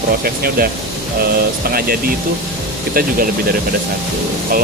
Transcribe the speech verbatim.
prosesnya udah uh, setengah jadi itu kita juga lebih daripada satu. Kalau